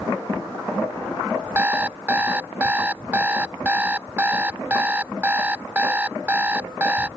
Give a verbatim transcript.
(no speech)